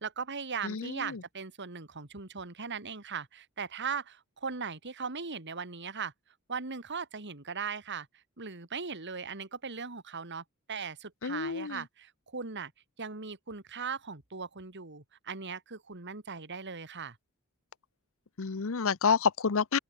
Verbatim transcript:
แล้วก็พยายาอมที่อยากจะาเป็นส่วนหนึ่งของชุมชนแค่นั้นเองค่ะแต่ถ้าคนไหนที่เขาไม่เห็นในวันนี้อะค่ะวันหนึ่งเขาอาจจะเห็นก็ได้ค่ะหรือไม่เห็นเลยอันนั้นก็เป็นเรื่องของเขาเนาะแต่สุดอืท้ายอะค่ะม คุณน่ะยังมีคุณค่าของตัวคุณอยู่อันเนี้ยคือคุณมั่นใจได้เลยค่ะ อืมมันก็ขอบคุณมากๆ